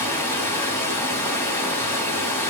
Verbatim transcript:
(no speech)